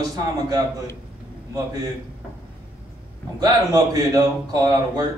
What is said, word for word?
Much time I got, but I'm up here. I'm glad I'm up here though. Called out of work.